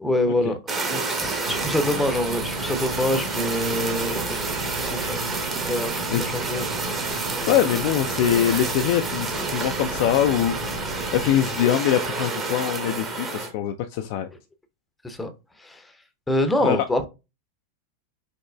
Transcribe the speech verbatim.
Ouais, voilà. OK. Donc je trouve ça dommage en vrai, je trouve ça dommage, mais c'est ça, tu peux pas tu peux pas changer. Ouais, mais bon, c'est les séries, elles finissent souvent comme ça, où elles finissent bien, mais la plupart du temps, on est déçus parce qu'on veut pas que ça s'arrête. C'est ça. Heu, non, Voilà. pas